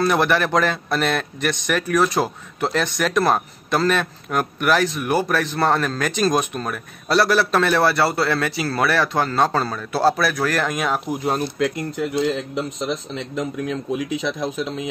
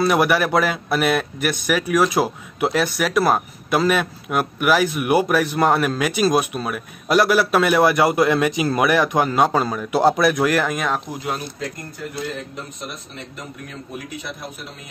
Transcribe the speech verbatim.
તમને વધારે પડે અને જે સેટ લ્યો છો તો એ સેટમાં તમને પ્રાઇસ લો પ્રાઇસમાં અને મેચિંગ વસ્તુ મળે. અલગ અલગ તમે લેવા જાઓ તો એ મેચિંગ મળે અથવા ન પણ મળે. તો આપણે જોઈએ અહીંયા આખું જો આનું પેકિંગ છે, જોઈએ એકદમ સરસ અને એકદમ પ્રીમિયમ ક્વોલિટી સાથે આવશે. તમે